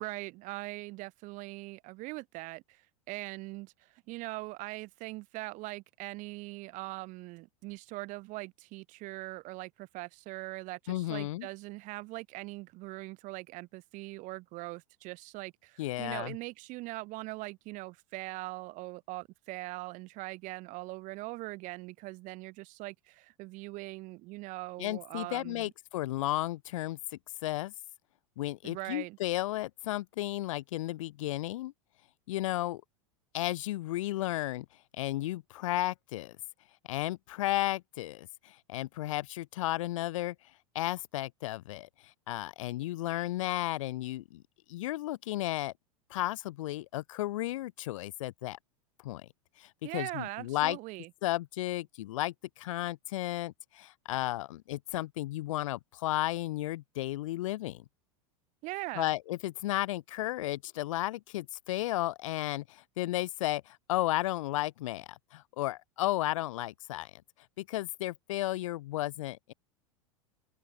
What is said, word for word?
Right. I definitely agree with that. And, you know, I think that like any um any sort of like teacher or like professor that just like Mhm. doesn't have like any room for like empathy or growth, just like, you know, Yeah. it makes you not want to like, you know, fail or uh, fail and try again all over and over again because then you're just like viewing, you And know, see, that um makes for long-term success when if you right. fail at something, like, in the beginning, you know, as you relearn and you practice and practice, and perhaps you're taught another aspect of it, uh, and you learn that, and you y you're looking at possibly a career choice at that point because you Yeah, like the absolutely. subject, you like the content, um, it's something you wanna apply in your daily living. Yeah. But if it's not encouraged, a lot of kids fail and then they say, "Oh, I don't like math," or, "Oh, I don't like science," because their failure wasn't